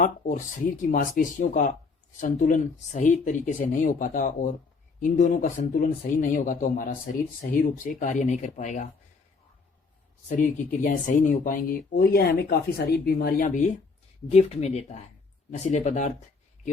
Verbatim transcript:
आँख और शरीर की मांसपेशियों का संतुलन सही तरीके से नहीं हो पाता और इन दोनों का संतुलन सही नहीं होगा तो हमारा शरीर सही रूप से कार्य नहीं कर पाएगा, शरीर की क्रियाएं सही नहीं हो पाएंगी और यह हमें काफ़ी सारी बीमारियां भी गिफ्ट में देता है। नशीले पदार्थ